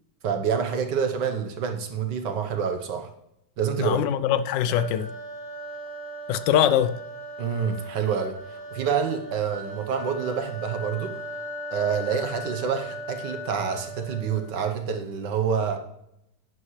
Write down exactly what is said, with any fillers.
فبيعمل حاجه كده شبه شبه السموذي، طعمها حلو قوي بصراحه، لازم انا عمري تجربه. ما جربت حاجه شبه كده. اختراع دوت. امم حلو قوي. وفي بقى ال- آه، المطاعم برضه اللي بحبها برضه، آه، اللي هي الحاجات اللي شبه اكل بتاع ستات البيوت، عارف انت اللي هو